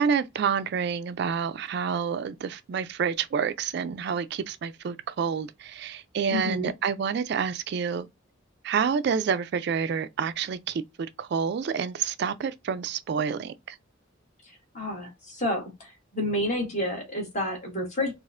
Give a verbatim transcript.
Kind of pondering about how the f- my fridge works and how it keeps my food cold. And hmm I wanted to ask you, how does the refrigerator actually keep food cold and stop it from spoiling? Ah, so the main idea is that a refri-